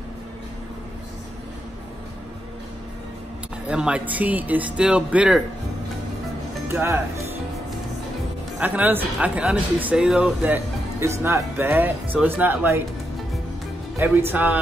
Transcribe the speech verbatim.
And my tea is still bitter. Gosh. I can honestly, I can honestly say though that it's not bad. So it's not like every time